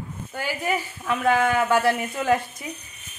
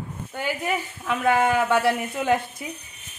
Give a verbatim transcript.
তো এই যে আমরা বাজার নিয়ে চলে আসছি।